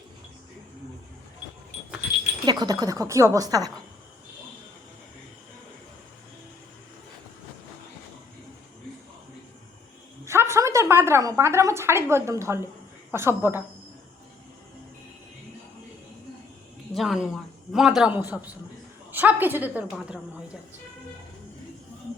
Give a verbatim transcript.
দেখো দেখো দেখো কি অবস্থা, দেখো সব সময় তোর বাঁদরামো বাঁদরামো ছাড়ি দেবো একদম ধরলে, অসভ্যটা জানো আর বাঁদরামো সবসময় সব কিছুতে তোর বাঁদরামো হয়ে যাচ্ছে।